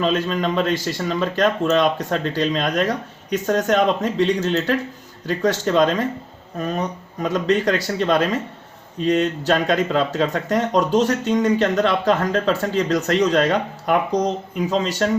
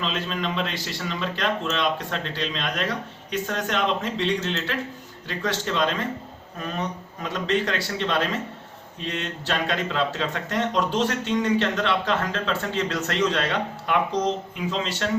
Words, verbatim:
Acknowledgement number, registration number क्या पूरा आपके साथ डिटेल में आ जाएगा। इस तरह से आप अपनी बिलिंग रिलेटेड रिक्वेस्ट के बारे में मतलब बिल करेक्शन के बारे में ये जानकारी प्राप्त कर सकते हैं। और दो से तीन दिन के अंदर आपका हंड्रेड परसेंट ये बिल सही हो जाएगा। आपको इन्फॉर्मेशन